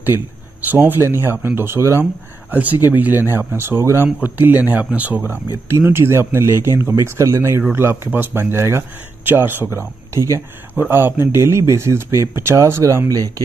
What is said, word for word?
तिल। सौंफ लेनी है आपने दो सौ ग्राम, अलसी के बीज लेने हैं आपने सौ ग्राम और तिल लेने हैं आपने सौ ग्राम। ये तीनों चीजें आपने लेके इनको मिक्स कर लेना। ये टोटल आपके पास बन जाएगा चार सौ ग्राम, ठीक है। और आपने डेली बेसिस पे पचास ग्राम लेके